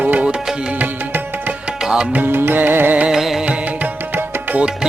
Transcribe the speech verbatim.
পথি আমি এক